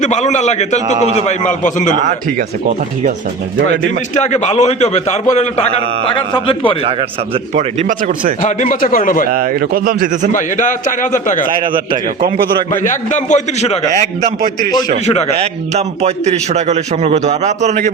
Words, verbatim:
ভালো না লাগে তাহলে তো কমছে ভাই মাল পছন্দ হলো না। ঠিক আছে, কথা ঠিক আছে আপনার। জিনিসটা আগে ভালো হইতে হবে, তারপরে হলো টাকার টাকার সাবজেক্ট পরে। টাকার সাবজেক্ট পরে। ডিম বাচ্চা করছে? হ্যাঁ ডিম বাচ্চা করে না ভাই। এটা কত দাম চাইতেছেন ভাই? এটা চার হাজার টাকা। চার হাজার টাকা কম কত রাখবেন ভাই? একদম পঁয়ত্রিশশো টাকা। একদম পঁয়ত্রিশশো টাকা। একদম পঁয়ত্রিশশো টাকা হলে সংগ্রহ করতে হবে। আপনারা অনেকে